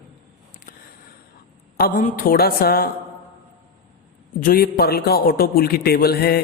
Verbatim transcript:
अब हम थोड़ा सा जो ये पर्ल का ऑटो पुल की टेबल है